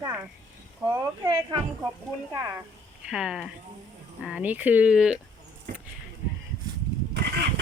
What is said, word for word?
จ้ะขอแค่คำขอบคุณค่ะค่ะอ่านี่คือ